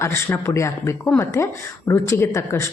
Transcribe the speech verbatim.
ಅರಿಶಿನ ಪುಡಿ ಹಾಕಬೇಕು ಮತ್ತು ರುಚಿಗೆ ತಕ್ಕಷ್ಟು